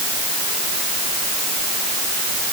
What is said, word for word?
(no speech)